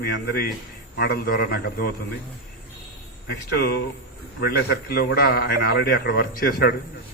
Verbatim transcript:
మీ అందరి మాటల ద్వారా నాకు అర్థమవుతుంది. నెక్స్ట్ వెళ్లే సర్కిల్లో కూడా ఆయన ఆల్రెడీ అక్కడ వర్క్ చేశాడు.